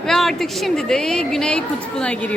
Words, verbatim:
Ve artık şimdi de Güney Kutbu'na giriyoruz.